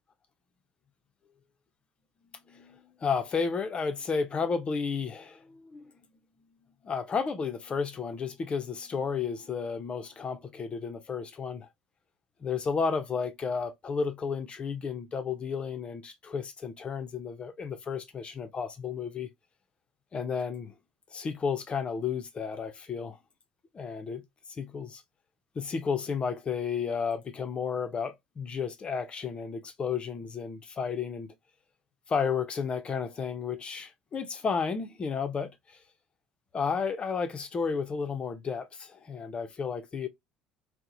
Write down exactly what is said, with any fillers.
Uh, favorite, I would say probably uh, probably the first one, just because the story is the most complicated in the first one. There's a lot of like uh, political intrigue and double dealing and twists and turns in the in the first Mission Impossible movie, and then sequels kind of lose that. I feel, and it the sequels the sequels seem like they uh, become more about just action and explosions and fighting and fireworks and that kind of thing, which it's fine, you know, but I I like a story with a little more depth, and I feel like the